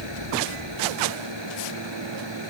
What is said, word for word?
(no speech)